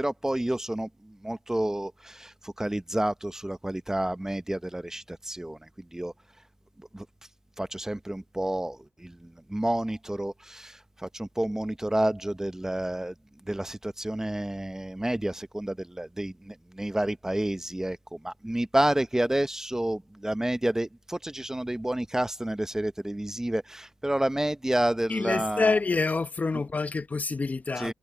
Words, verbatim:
però poi io sono molto focalizzato sulla qualità media della recitazione, quindi io faccio sempre un po' il monitoro, faccio un po' un monitoraggio del, della situazione media a seconda del, dei, nei vari paesi, ecco, ma mi pare che adesso la media, dei, forse ci sono dei buoni cast nelle serie televisive, però la media della... Le serie offrono qualche possibilità. Sì.